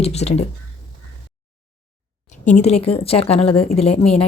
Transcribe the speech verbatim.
യോജിപ്പിച്ചിട്ടുണ്ട്. ഇനി ഇതിലേക്ക് ചേർക്കാനുള്ളത് ഇതിലെ മെയിനായിട്ട്